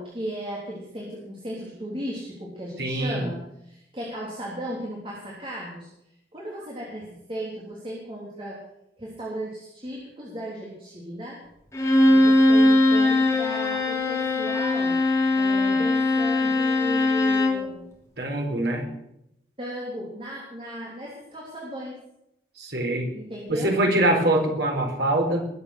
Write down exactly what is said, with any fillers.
Que é aquele centro um centro turístico que a gente Sim. chama, que é calçadão, que não passa carros. Quando você vai para esse centro, você encontra restaurantes típicos da Argentina e você encontra o pessoal, eh, dançando Tango, né? tango na na nesses calçadões, Sei. Você entendeu? foi tirar foto com a Mafalda?